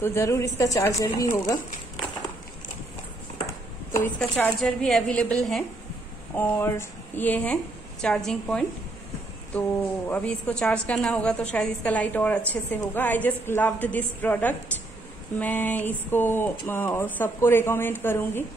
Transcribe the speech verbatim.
तो ज़रूर इसका चार्जर भी होगा। तो इसका चार्जर भी अवेलेबल है और ये है चार्जिंग पॉइंट। तो अभी इसको चार्ज करना होगा तो शायद इसका लाइट और अच्छे से होगा। I just loved this product. मैं इसको सबको रेकमेंड करूंगी।